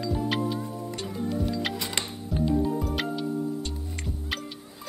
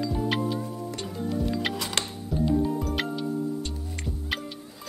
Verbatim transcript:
(no speech)